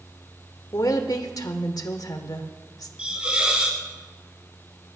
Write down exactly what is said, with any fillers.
Boil beef tongue until tender.